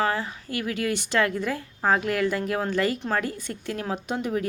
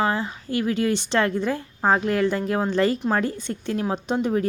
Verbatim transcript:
ಈ ವಿಡಿಯೋ ಇಷ್ಟ ಆಗಿದ್ರೆ ಆಗಲೇ ಹೇಳ್ದಂಗೆ ಒಂದು ಲೈಕ್ ಮಾಡಿ. ಸಿಗ್ತೀನಿ ಮತ್ತೊಂದು ವಿಡಿಯೋ.